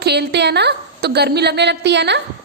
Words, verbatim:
खेलते हैं ना तो गर्मी लगने लगती है ना।